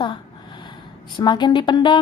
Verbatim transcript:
Semakin dipendam,